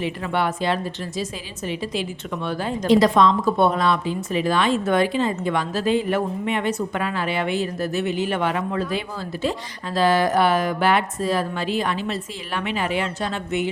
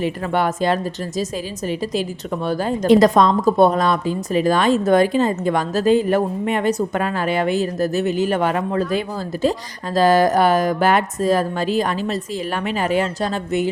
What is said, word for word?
சொல்லிட்டு ரொம்ப ஆசையாக இருந்துட்டு இருந்துச்சு. சரின்னு சொல்லிட்டு தேடிட்டு இருக்கும் போது தான் இந்த இந்த ஃபார்முக்கு போகலாம் அப்படின்னு சொல்லிட்டு தான் இந்த வரைக்கும் நான் இங்கே வந்ததே இல்லை. உண்மையாகவே சூப்பராக நிறையாவே இருந்தது. வெளியில் வரும்பொழுதே வந்துட்டு அந்த பேர்ட்ஸு அது மாதிரி அனிமல்ஸு எல்லாமே நிறையா இருந்துச்சு. ஆனால் வெயில்